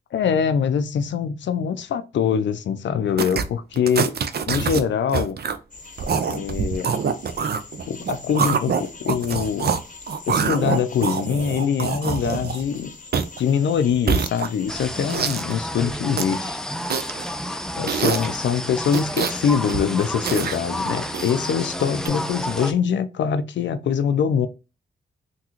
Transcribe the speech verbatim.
É, mas assim, são, são muitos fatores, assim, sabe, Léo? Porque, no geral, é, a cozinha, o, o- esse lugar da cozinha, ele é um lugar de, de minoria, sabe? Isso até é um, um estudo que diz. São, são pessoas esquecidas da, da sociedade, né? Esse é o histórico da cozinha. Hoje em dia, é claro que a coisa mudou muito.